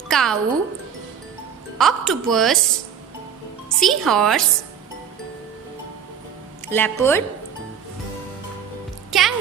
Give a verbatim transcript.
cow, octopus, seahorse, leopard,